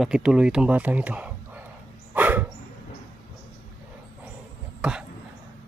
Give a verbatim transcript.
Nakituloy itong batang ito. Ka.